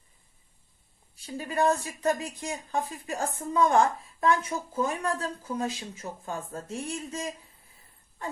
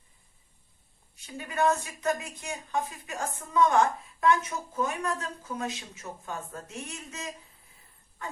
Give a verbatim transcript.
Şimdi birazcık tabii ki hafif bir asılma var. Ben çok koymadım. Kumaşım çok fazla değildi.